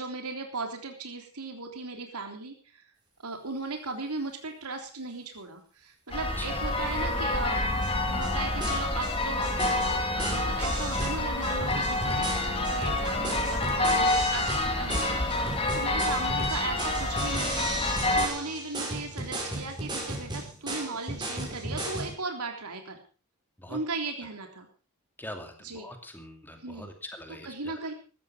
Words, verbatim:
जो मेरे लिए पॉजिटिव चीज़ थी वो थी मेरी फैमिली। उन्होंने कभी भी मुझ पर ट्रस्ट नहीं छोड़ा। मतलब एक होता है ना कि होता है कि चलो अब तो ऐसा होता है ना, मेरा कभी किसी मेरी फैमिली का ऐसा कुछ भी नहीं है। उन्होंने इवन मुझे ये सजेस्ट किया कि देखो बेटा, तूने नॉलेज गेन करी है, तू एक और बार ट्राई कर। बहुत उनका ये कहना था। क्या बात है, जी। बहुत सुंदर, बहुत अच्छा तो लगा ये कहीं ना सुनकर। कहीं